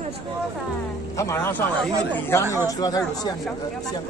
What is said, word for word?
那个车在。他马上上来，因为底下那个车它是有限制的限。